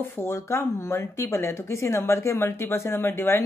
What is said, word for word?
four का multiple है, तो किसी नंबर के मल्टीपल से नंबर डिवाइड